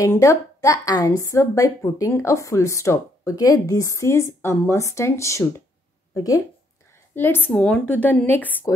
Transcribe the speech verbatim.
end up the answer by putting a full stop. Okay, this is a must and should. Okay, let's move on to the next question.